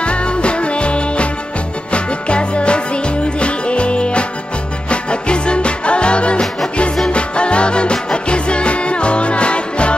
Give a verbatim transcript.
(no speech)